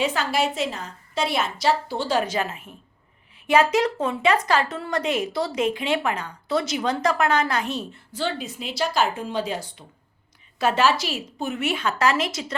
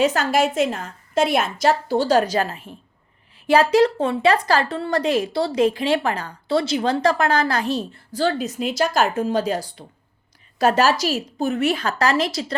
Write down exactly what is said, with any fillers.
हे सांगायचे ना तर यांच्यात तो दर्जा नाही. यातील कोणत्याच कार्टूनमध्ये तो देखणेपणा, तो जिवंतपणा नाही जो डिस्नेच्या कार्टूनमध्ये असतो. कदाचित पूर्वी हाताने चित्र